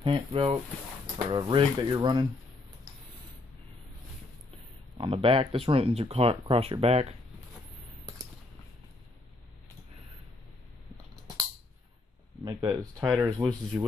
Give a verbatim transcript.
pant belt or a rig that you're running. On the back, this runs across your back. Make that as tight or as loose as you will.